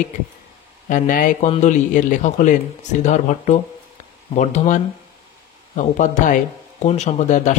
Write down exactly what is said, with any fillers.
ন্যায়কন্দলী এর লেখক হলেন শ্রীধর ভট্ট। বর্ধমান উপাধ্যায় কোন সম্প্রদায়ের দার্শনিক?